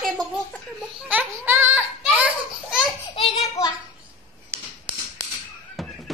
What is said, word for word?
Kaya mabuka. Ah! Ah!